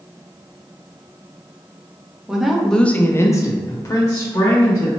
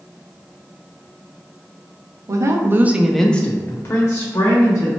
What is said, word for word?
Without losing an instant, the prince sprang into